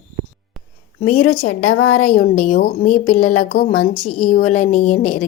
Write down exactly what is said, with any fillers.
మీరు చెడ్డవారయుండియు మీ పిల్లలకు మంచి ఈవులనీయనేరక